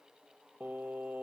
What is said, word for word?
(no speech)